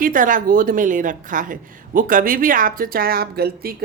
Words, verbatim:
की तरह गोद में ले रखा है। वो कभी भी आपसे, चाहे आप गलती